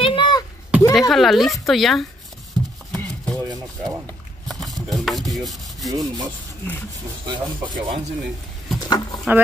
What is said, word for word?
Déjala listo ya. Todavía no acaban. Realmente yo, yo nomás los estoy dejando para que avancen. Y... A ver.